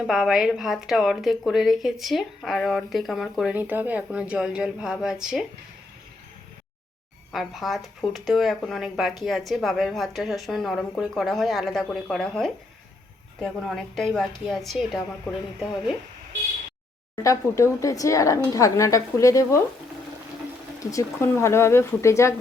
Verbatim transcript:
বাবাইয়ের ভাতটা অর্ধেক করে রেখেছি আর অর্ধেক আমার করে নিতে হবে, এখনো জল জল ভাব আছে আর ভাত ফুটতেও এখন অনেক বাকি আছে। বাবাইয়ের ভাতটা সবসময় নরম করে করা হয়, আলাদা করে করা হয়, তো এখন অনেকটাই বাকি আছে, এটা আমার করে নিতে হবে। জলটা ফুটে উঠেছে আর আমি ঢাকনাটা খুলে দেব, কিছুক্ষণ ভালোভাবে ফুটে যাক।